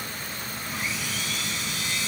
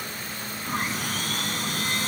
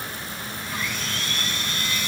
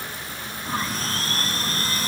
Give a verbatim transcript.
(no speech)